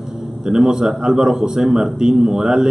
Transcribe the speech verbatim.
Tenemos a Álvaro José Martín Morales.